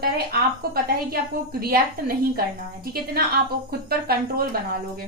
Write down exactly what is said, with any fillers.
है आपको पता है कि आपको रिएक्ट नहीं करना है, ठीक है, इतना आप खुद पर कंट्रोल बना लोगे।